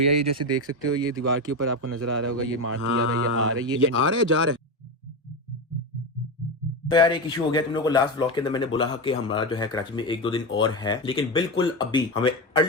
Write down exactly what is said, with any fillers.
भैया ये जैसे देख सकते हो ये दीवार के ऊपर आपको नजर आ रहा होगा, ये मार्क किया हुआ है, ये आ रहा है, ये, ये आ रहा है, जा रहा है। तो यार एक इशू हो गया, तुम लोगों को लास्ट व्लॉग के अंदर मैंने बोला कि हमारा जो है कराची में एक दो दिन और है, लेकिन बिल्कुल अभी हमें